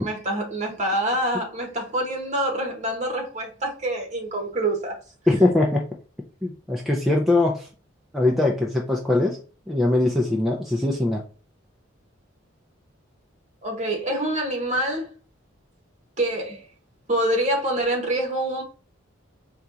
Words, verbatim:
Me estás, me estás, me estás poniendo, re- dando respuestas que inconclusas. Es que es cierto, ahorita que sepas cuál es, ya me dices si no, si sí o si no. Ok, es un animal que podría poner en riesgo un